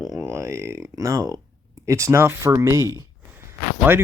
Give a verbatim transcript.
Like, no, it's not for me. Why do